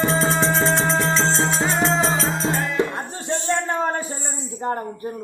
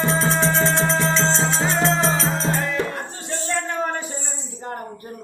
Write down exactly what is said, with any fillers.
అర్జున్ చెల్లె అన్న వాళ్ళ చెల్లె నుంచి కాడ ఉంచాను